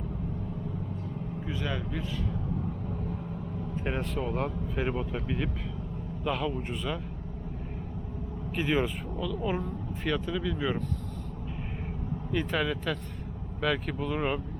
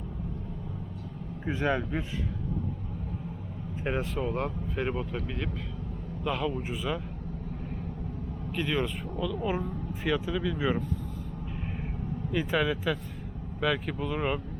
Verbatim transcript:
güzel bir terası olan feribota binip daha ucuza gidiyoruz. Onun fiyatını bilmiyorum. İnternetten belki bulurum.